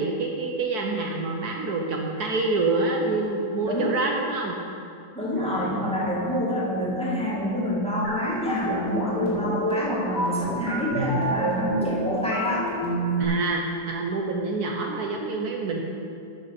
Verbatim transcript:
cái cái cái gian hàng mà bán đồ trồng cây rồi á, mua chỗ đó đúng không? Đúng rồi, nhưng mà bạn đừng mua là bạn đừng có ham những cái mình ngon quá nha, mọi người ngon quá hoặc là mình sợ hãi đó là nó chẹp cổ tay đó. À, à mua bình nhỏ nhỏ thôi, giống như mấy bình